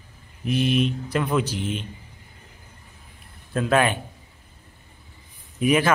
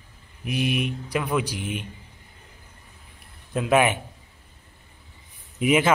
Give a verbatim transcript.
一正负极正带，直接看。